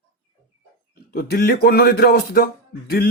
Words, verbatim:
তো দিল্লি কোন নদীর তীরে অবস্থিত? দিল্লি